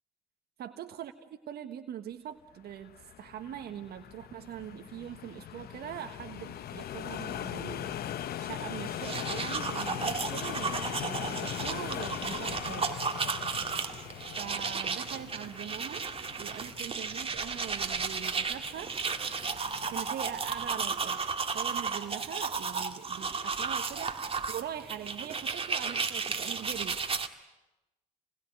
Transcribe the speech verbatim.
فبتدخل عادي كل البيوت نظيفة، بت- بتستحمى يعني، ما بتروح مثلا في يوم في الأسبوع كده حد ياخدها من الشقة من الشغل يعني يغسل ويحطها وينظف تاني. فدخلت عند ماما وقالت كنت هناك أنا وجوزها، كانت هي قاعدة على الأرض، هو نزل لها يعني بيضحك لها وكده، ورايح عليها، هي شافته وقامت خافت، قامت جريت.